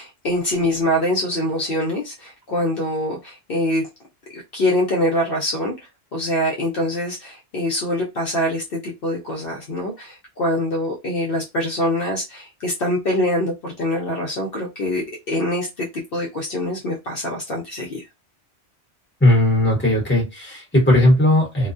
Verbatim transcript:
ensimismada en sus emociones cuando eh, quieren tener la razón. O sea, entonces eh, suele pasar este tipo de cosas, ¿no? Cuando eh, las personas están peleando por tener la razón, creo que en este tipo de cuestiones me pasa bastante seguido. Mm, okey, okey. Y por ejemplo, eh,